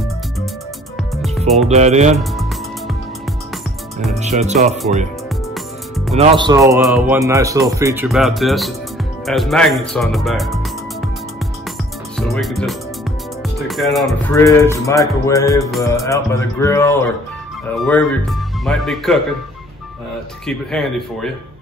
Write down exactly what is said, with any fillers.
Just fold that in and it shuts off for you. And also uh, one nice little feature about this, it has magnets on the back. So we can just stick that on the fridge, the microwave, uh, out by the grill, or uh, wherever you might be cooking uh, to keep it handy for you.